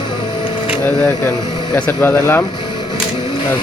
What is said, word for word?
দেখেন ক্যাসেট বাজালাম।